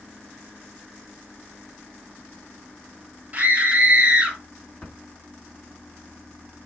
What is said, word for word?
(no speech)